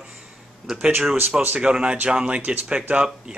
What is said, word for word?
the pitcher who was supposed to go tonight, John Link, gets picked up. You